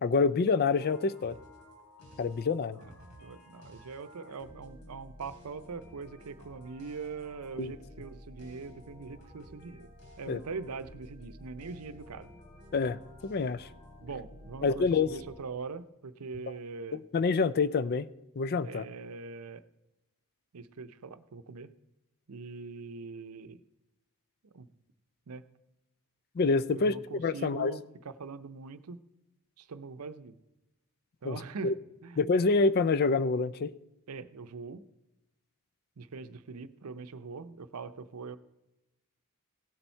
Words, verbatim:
Agora o bilionário já é outra história. O cara é bilionário. Não, já é, outra, é, um, é um passo para outra coisa, que a economia, é o jeito que você usa o seu dinheiro, depende do jeito que você usa o seu dinheiro. É a é. mentalidade que decide isso, não é nem o dinheiro do cara. É, também acho. Bom, vamos Mas beleza. sobre isso outra hora, porque... Eu nem jantei também, vou jantar. É isso que eu ia te falar, que eu vou comer. E... né? Beleza, depois a gente conversa mais. Ficar falando muito, estamos vazio. Então... depois vem aí pra nós jogar no volante aí. É, eu vou. Diferente do Felipe, provavelmente eu vou. Eu falo que eu vou, eu